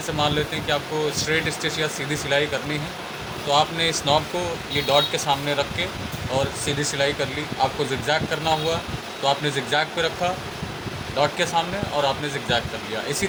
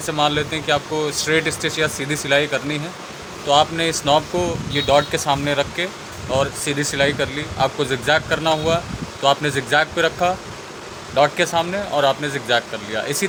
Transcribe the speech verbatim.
से मान लेते हैं कि आपको स्ट्रेट स्टिच या सीधी सिलाई करनी है तो आपने इस नॉब को ये डॉट के सामने रख के और सीधी सिलाई कर ली। आपको जिगजैग करना हुआ तो आपने जिगजैग पे रखा डॉट के सामने और आपने जिगजैग कर लिया। इसी